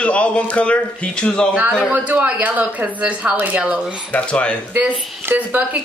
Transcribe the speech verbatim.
all one color. He choose all one nah, color. Nah, then we'll do all yellow because there's hella yellows. That's why. This this bucket